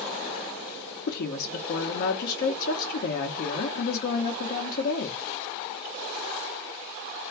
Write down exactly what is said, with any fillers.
He was before the magistrates yesterday, I hear, and is going up again today.